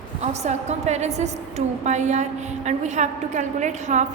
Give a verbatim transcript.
of circumference is two pi r, and we have to calculate half